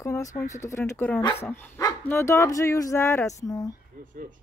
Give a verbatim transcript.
lekko na słońcu, to wręcz gorąco. No dobrze, już zaraz, no. Już, już.